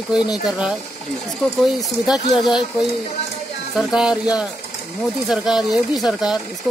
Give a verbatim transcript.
कोई नहीं कर रहा है। इसको कोई सुविधा किया जाए, कोई सरकार या मोदी सरकार, योगी सरकार इसको